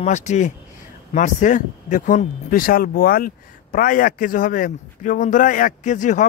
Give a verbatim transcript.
মাছটি মারছে। দেখুন বিশাল বোয়াল, প্রায় এক কেজি হবে প্রিয় বন্ধুরা, এক কেজি হবে।